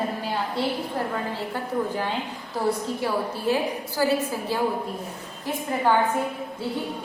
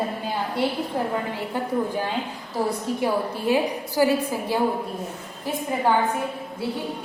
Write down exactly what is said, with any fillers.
में एक ही स्वर वर्ण एकत्र हो जाएं तो उसकी क्या होती है, स्वरित संज्ञा होती है। इस प्रकार से देखिए